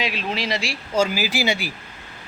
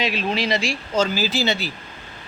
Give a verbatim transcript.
एक लूणी नदी और मीठी नदी